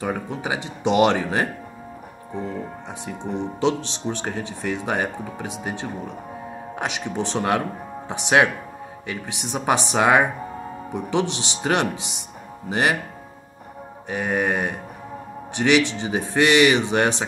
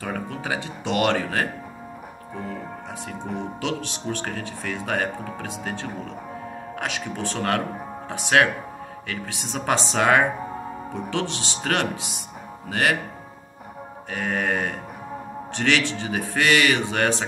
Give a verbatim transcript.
torna contraditório, né? Com, assim, com todo o discurso que a gente fez da época do presidente Lula. Acho que o Bolsonaro tá certo. Ele precisa passar por todos os trâmites, né? É, direito de defesa, essa